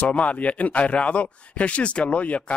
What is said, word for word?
Soomaaliya in ay raacdo heshiiska loo yaqaan